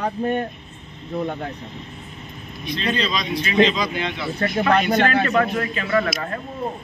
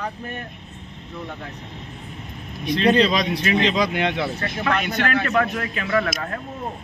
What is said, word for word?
बाद में जो लगा है सर, इंसिडेंट के बाद इंसिडेंट के बाद नया इंसिडेंट के बाद जो है कैमरा लगा है वो